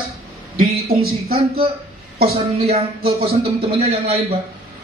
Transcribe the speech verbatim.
diungsikan ke kosan yang ke kosan teman-temannya yang lain, Pak.